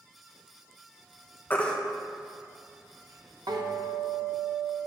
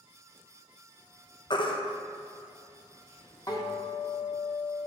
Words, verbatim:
(no speech)